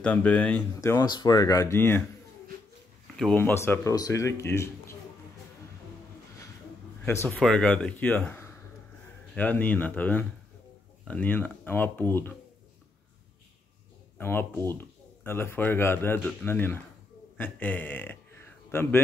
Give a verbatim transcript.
Também tem umas forgadinhas que eu vou mostrar pra vocês aqui, gente. Essa forgada aqui, ó, é a Nina, tá vendo? A Nina é um apudo. É um apudo. Ela é forgada, né, né Nina? É. Também